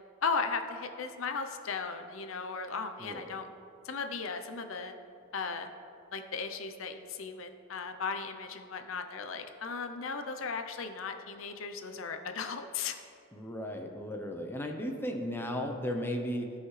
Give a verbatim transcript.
"Oh, I have to hit this milestone," you know, or, "Oh, man, I don't" some of the, uh some of the, uh, like, the issues that you see with, uh, body image and whatnot, they're like, "Um, no, those are actually not teenagers, those are adults." Right, literally, and I do think now there may be